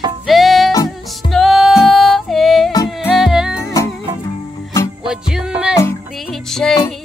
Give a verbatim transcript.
There's no end. Would you make me change?